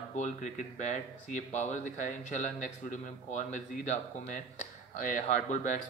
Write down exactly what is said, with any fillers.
Ball cricket bat से ये power दिखाया। इंशाल्लाह नेक्स्ट वीडियो में और मज़ीद आपको मैं हार्ड बॉल बैट्स